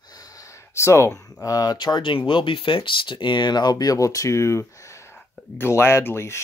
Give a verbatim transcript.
So, uh, charging will be fixed, and I'll be able to gladly